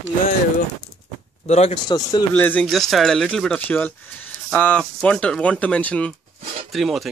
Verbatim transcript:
There you go. The rocket is still blazing. Just add a little bit of fuel. Uh, want to, want to mention three more things.